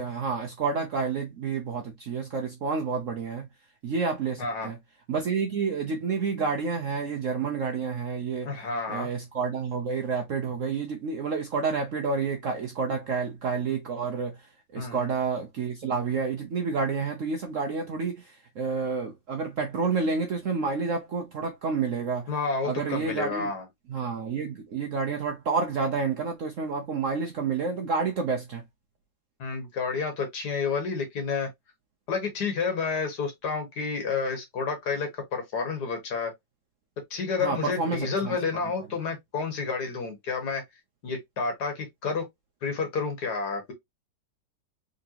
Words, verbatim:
हाँ, Skoda Kylaq भी बहुत अच्छी है, उसका रिस्पॉन्स बहुत बढ़िया है। ये आप ले हाँ सकते हाँ हैं। बस ये कि जितनी भी गाड़ियां हैं, ये जर्मन गाड़ियां हैं, ये हाँ। अ, स्कॉडा हो गई, रैपिड हो गई, ये जितनी मतलब स्कॉडा रैपिड और ये का, स्कॉडा काइल, काइलिक और हम्म। स्कॉडा की स्लाविया, ये जितनी भी गाड़ियां हैं, तो ये सब गाड़ियां थोड़ी अ, अगर पेट्रोल में लेंगे तो इसमें माइलेज आपको थोड़ा कम मिलेगा। हाँ, वो तो अगर कम ये मिलेगा, गाड़ी, हाँ। हाँ, ये ये गाड़ियां थोड़ा टॉर्क ज्यादा है इनका ना, तो इसमें आपको माइलेज कम मिलेगा, तो गाड़ी तो बेस्ट है। हम्म, गाड़ियां तो अच्छी हैं ये वाली, लेकिन अ, हालांकि ठीक है, मैं सोचता हूँ कि अ, स्कोडा काइलिक का परफॉर्मेंस बहुत अच्छा है। तो ठीक है, अगर हाँ, मुझे परफॉर्मेंस डीजल अच्छा है में लेना स्कॉडा हो का। तो मैं कौन सी गाड़ी लूं? क्या मैं ये टाटा की करो प्रीफर करूं क्या?